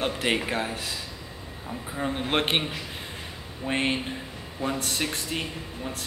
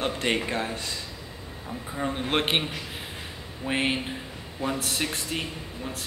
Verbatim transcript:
Update, guys. I'm currently looking, weighing one sixty, one sixty.